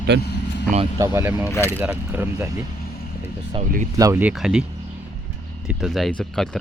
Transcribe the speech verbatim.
Done non stop आल्यामुळं गाडी जरा गरम झाली. इथं सावली लावली आहे खाली, तिथं जायचं का तर